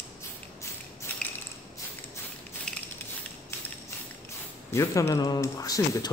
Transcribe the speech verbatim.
이렇게 하면은 확실히 이제